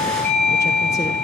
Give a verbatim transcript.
which I consider